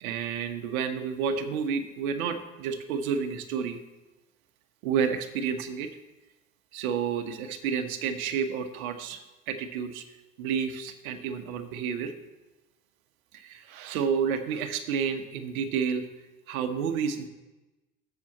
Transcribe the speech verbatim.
And when we watch a movie, we're not just observing a story, we're experiencing it. So, this experience can shape our thoughts, attitudes, beliefs, and even our behavior. So, let me explain in detail how movies